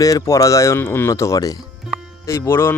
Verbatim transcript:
ফুলের পরাগায়ন উন্নত করে। এই বোরন